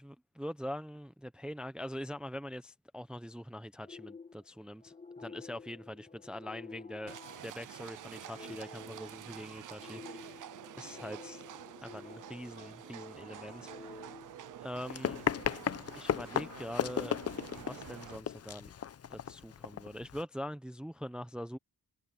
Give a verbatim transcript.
würde sagen, der Pain Arc, also ich sag mal, wenn man jetzt auch noch die Suche nach Itachi mit dazu nimmt, dann ist er auf jeden Fall die Spitze, allein wegen der, der Backstory von Itachi, der Kampf von Goku gegen Itachi. Ist halt einfach ein riesen, riesen Element. Ähm, ich überlege gerade, was denn sonst noch da dazu kommen würde. Ich würde sagen, die Suche nach Sasuke